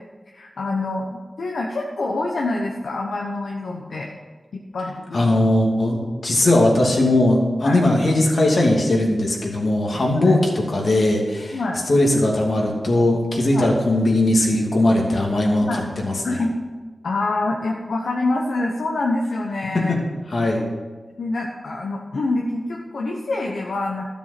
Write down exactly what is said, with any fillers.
あの、っていうのは結構多いじゃないですか、甘いもの依存って、一般的あに。の、実は私も、あの、はい。今、平日会社員してるんですけども、繁はい。忙期とかで、スはトレスが溜まると、気づいい。たらコはい。ンビニに吸い込まれて甘いもの買ってはい。ますね。ああ、やっぱわかります。そうなんですよね。はい。で、なんか、あの、で、結局、こう理性では、